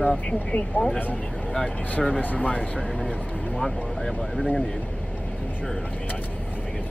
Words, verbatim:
Uh, uh, sir, this is my sir. Everything is, you want? I have uh, everything I need. Sure. I mean, I'm assuming it's